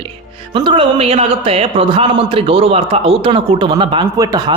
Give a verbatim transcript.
ಬಂಧುಗಳೇ, ಒಮ್ಮೆ ಏನಾಗುತ್ತೆ, ಪ್ರಧಾನಮಂತ್ರಿ ಗೌರವಾರ್ಥ ಔತಣಕೂಟವನ್ನು ಬ್ಯಾಂಕ್ವೆಟ್